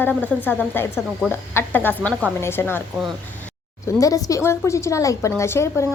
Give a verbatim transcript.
ரசம் சாதம், தயிர் சாதம் கூட அட்டகாசமான காம்பினேஷனாக இருக்கும். ஸோ இந்த ரெசிபி உங்களுக்கு பிடிச்சிச்சுன்னா லைக் பண்ணுங்கள், ஷேர் பண்ணுங்கள்.